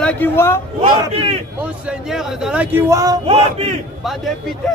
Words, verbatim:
Mon Seigneur, Zalakiwa, Wapi, ma députée.